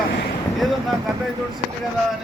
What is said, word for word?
ఏదో నాకు అడ్డై తోడిసింది కదా అని